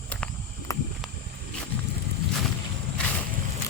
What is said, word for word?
(no speech)